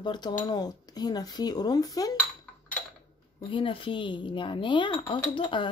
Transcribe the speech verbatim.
برطمانات. هنا في قرنفل وهنا في نعناع اخضر